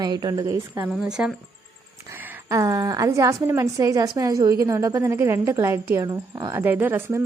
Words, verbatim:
ആയിട്ടുണ്ട് ഗൈസ്. കാരണം എന്ന് വെച്ചാൽ അത് ജാസ്മിന് മനസ്സിലായി. ജാസ്മിൻ അത് ചോദിക്കുന്നുണ്ട്, അപ്പോൾ നിനക്ക് രണ്ട് ക്ലാരിറ്റി ആണോ, അതായത് റസ്മിൻ